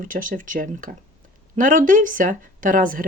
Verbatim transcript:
Шевченка. Народився Тарас Григорович